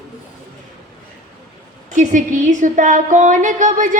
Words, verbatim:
किसकी सुता कौन कब